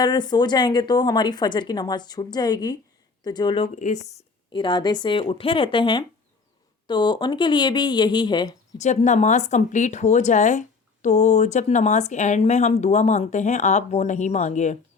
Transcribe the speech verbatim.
अगर सो जाएंगे तो हमारी फजर की नमाज़ छूट जाएगी। तो जो लोग इस इरादे से उठे रहते हैं तो उनके लिए भी यही है। जब नमाज़ कंप्लीट हो जाए तो जब नमाज के एंड में हम दुआ मांगते हैं, आप वो नहीं मांगे।